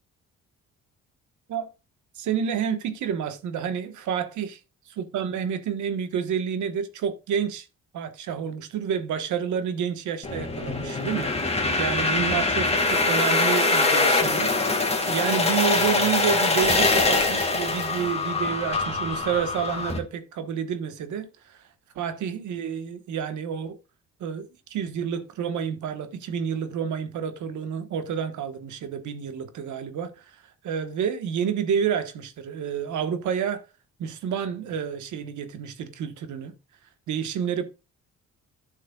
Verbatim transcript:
Ya, seninle hemfikirim aslında. Hani Fatih Sultan Mehmet'in en büyük özelliği nedir? Çok genç padişah olmuştur ve başarılarını genç yaşta yakalamış, değil mi? Yani bunlar çok çok önemli özellikler. Yani bir özelliğiyle bir devlet açmış ve bir, bir, bir devre açmış. Uluslararası alanlarda pek kabul edilmese de Fatih e, yani o e, iki yüz yıllık Roma İmparatorluğu, iki bin yıllık Roma İmparatorluğunu ortadan kaldırmış ya da bin yıllıktı galiba. E, ve yeni bir devir açmıştır. E, Avrupa'ya Müslüman e, şeyini getirmiştir, kültürünü. Değişimleri